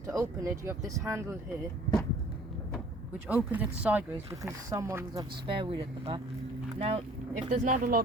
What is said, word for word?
To open it, you have this handle here, which opens it sideways because someone's have a spare wheel at the back. Now, if there's not a lot